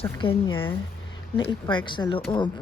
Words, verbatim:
sasakyan niya na i-park sa loob.